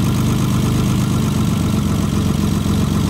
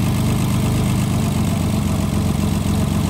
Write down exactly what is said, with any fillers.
(no speech)